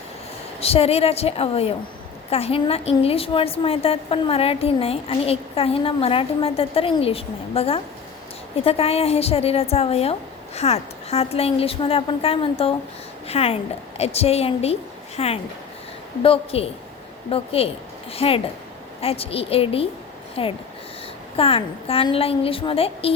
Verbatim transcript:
शरीराचे अवयव. काहींना इंग्लिश वर्ड्स माहीत आहेत पण मराठी नाही, आणि एक काहींना मराठी माहीत आहेत तर इंग्लिश नाही. बघा इथं काय आहे शरीराचा अवयव? हात. हातला इंग्लिशमध्ये आपण काय म्हणतो? Hand, H A N D, hand. डोके, डोके head, H E A D, head. कान, कानला इंग्लिशमध्ये ई